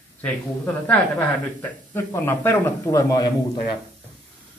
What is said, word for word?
Se ei kuulu täältä vähän nyt. Nyt pannaan perunat tulemaan ja muuta. Ja